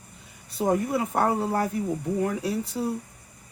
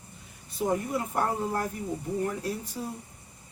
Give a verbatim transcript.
So are you going to follow the life you were born into?